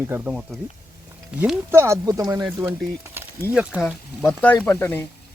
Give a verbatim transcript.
మీకు అర్థమవుతుంది. ఇంత అద్భుతమైనటువంటి ఈ యొక్క బత్తాయి పంటని